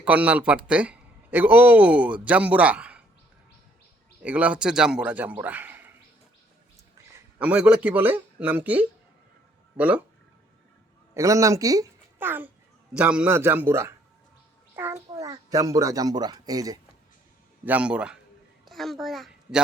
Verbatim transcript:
কর্নাল পাড়তে ও জাম্বুরা, এগুলা হচ্ছে জাম্বুরা। জাম্বুরা আমার এগুলা কি বলে, নাম কি বলো? এগুলার নাম কি? জাম না, জাম্বুরা। জাম্বুরা জাম্বুরা এই যে জাম্বুরা।